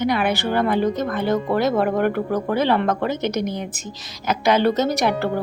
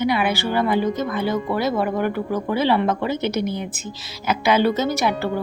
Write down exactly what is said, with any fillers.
এখানে আড়াইশো গ্রাম আলুকে ভালো করে বড় বড় টুকরো করে লম্বা করে কেটে নিয়েছি। একটা আলুকে আমি চার টুকরো